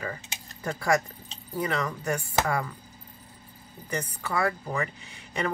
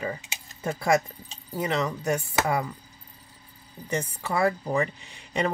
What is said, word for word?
to cut, you know, this um, this cardboard, and